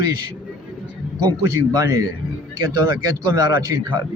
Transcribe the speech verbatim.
Con cuci banii, cât, cât come aracil